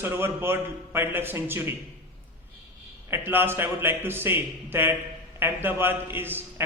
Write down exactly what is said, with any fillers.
Sarovar Bird Wildlife Sanctuary. At last, I would like to say that Ahmedabad is